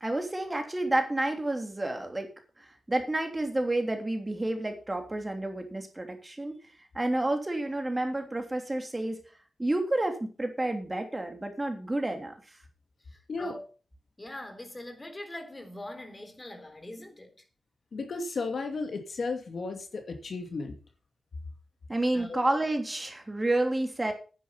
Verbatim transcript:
I was saying actually that night was uh, like that night is the way that we behave like toppers under witness protection. And also, you know, remember professor says you could have prepared better, but not good enough. You know, Oh, yeah, we celebrated like we won a national award, isn't it? because survival itself was the achievement. I mean, college really set